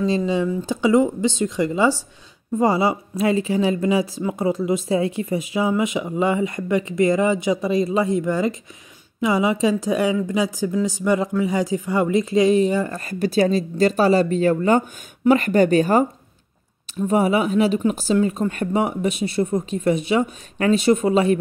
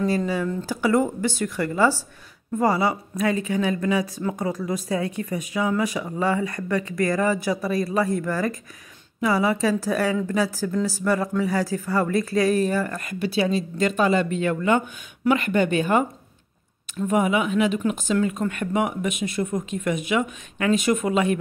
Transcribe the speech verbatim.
راني ننتقلو بالسكر كلاص. فوالا هاي لك هنا البنات مقروط اللوز تاعي كيفاش جا، ما شاء الله الحبه كبيره جا طري الله يبارك. فوالا كانت البنات بالنسبه لرقم الهاتف هاوليك اللي حبت يعني دير طلبيه ولا مرحبا بها. فوالا هنا دوك نقسم لكم حبه باش نشوفوه كيفاش جا، يعني شوفوا الله يبارك.